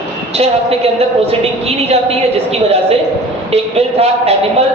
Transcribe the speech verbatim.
छह हफ्ते के अंदर प्रोसीडिंग की नहीं जाती है, जिसकी वजह से एक बिल था एनिमल